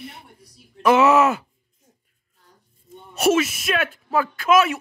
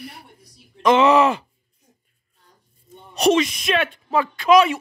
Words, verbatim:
Oh! Holy shit! My car, you